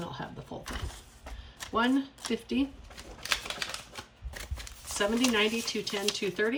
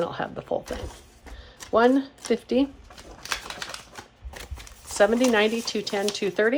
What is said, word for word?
I'll have the full thing. one fifty, seventy, ninety, two ten, two thirty.